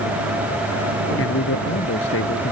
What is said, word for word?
Here we go. We'll stay with me.